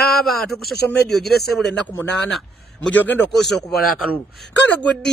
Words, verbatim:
abantu ku social media ogirese bule ennaku munaana mujogenda okozesa okubala akalulu kale gwe